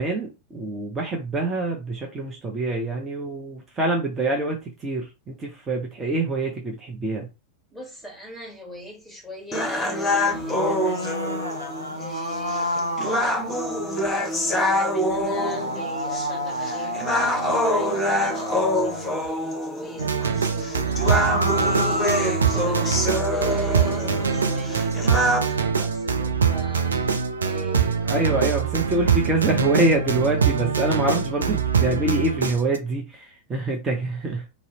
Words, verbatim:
كمان وباحبها بشكل مش طبيعي يعني، وفعلًا بتضيّع لي وقت كتير. أنتِ ف بتح إيه هواياتِك اللي بتحبيها؟ بُص، أنا هواياتي شوية Like Do I move like a sidewalk? Am I old like old folks? Do I move way closer? Am I أيوه، أيوه، بس أنتِ قُلتِ كذا هواية دلوقتي، بس أنا ما أعرفش برضه أنتِ بتعملي إيه في الهوايات دي؟ أنت